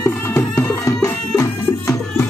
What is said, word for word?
(no speech)